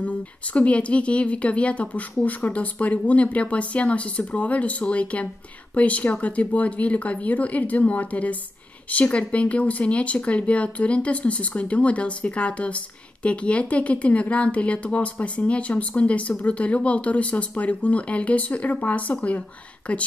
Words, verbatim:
Skubiai atvykę įvykio vietą Puškų užkardos pareigūnai prie pasienos įsibrovėlių sulaikė. Paaiškėjo, kad tai buvo dvylika vyrų ir dvi moteris. Šįkart penki užsieniečiai kalbėjo turintis nusiskundimų dėl sveikatos. Tiek jie, tiek kiti migrantai Lietuvos pasieniečiams skundėsi brutaliu Baltarusijos pareigūnų elgesiu ir pasakojo, kad